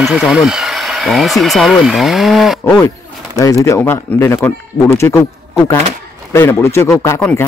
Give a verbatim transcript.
cho chó luôn. Đó, xịn sao luôn. Đó. Ôi, đây giới thiệu các bạn, đây là con bộ đồ chơi câu câu cá. Đây là bộ đồ chơi câu cá con cá.